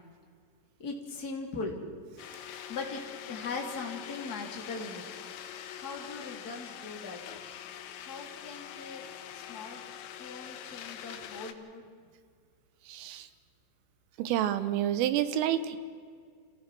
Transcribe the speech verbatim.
It's simple, but it has something magical in it. How do rhythms do that? How can a small tune change the whole mood? Yeah, music is like